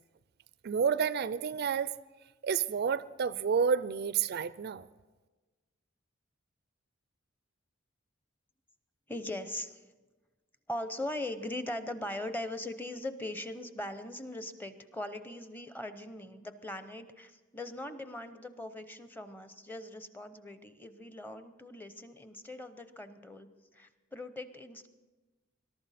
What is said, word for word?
more than anything else is what the world needs right now. Yes. Also, I agree that the biodiversity is the patience, balance, and respect qualities we urgent need. The planet does not demand the perfection from us, just responsibility. If we learn to listen instead of the control, protect